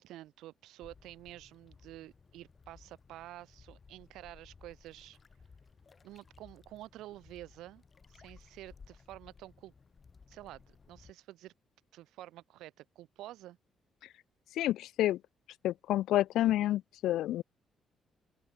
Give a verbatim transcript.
Portanto, a pessoa tem mesmo de ir passo a passo, encarar as coisas numa, com, com outra leveza, sem ser de forma tão, sei lá, não sei se vou dizer de forma correta, culposa? Sim, percebo, percebo completamente.